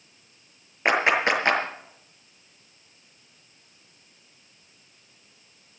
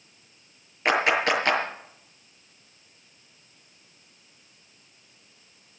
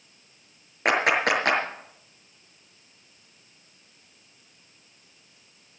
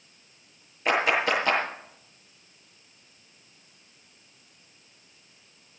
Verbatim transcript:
(no speech)